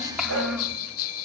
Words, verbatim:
uh